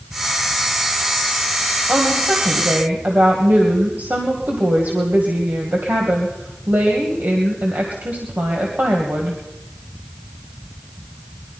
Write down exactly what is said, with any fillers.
On the second day, about noon, some of the boys were busy near the cabin, laying in an extra supply of firewood.